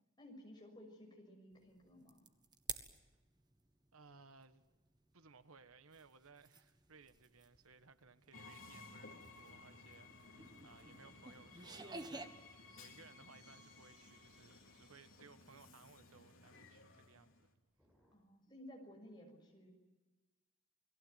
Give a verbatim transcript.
那你平时会去 K T V K 歌吗？呃，不怎么会，因为我在瑞典这边，所以他可能 K T V 也不是很多，而且啊、呃、也没有朋友说。我一个人的话，一般是不会去，就是只会只有朋友喊我的时候我才会去这个样子。哦，所以你在国内也不去？